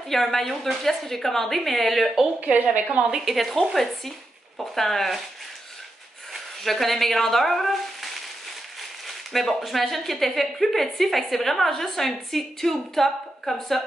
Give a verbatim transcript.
Il y a un maillot deux pièces que j'ai commandé, mais le haut que j'avais commandé était trop petit. Pourtant, euh, je connais mes grandeurs, là. Mais bon, j'imagine qu'il était fait plus petit, fait que c'est vraiment juste un petit tube top comme ça.